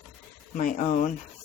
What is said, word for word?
my own